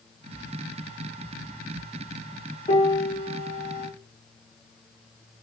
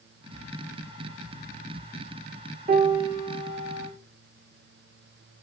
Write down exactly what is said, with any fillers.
(no speech)